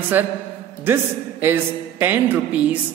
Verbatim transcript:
Sir, this is ten rupees